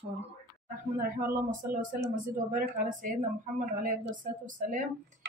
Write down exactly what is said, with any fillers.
الرحمن الرحيم. اللهم صل وسلم وزد وبارك على سيدنا محمد وعليه افضل الصلاه والسلام.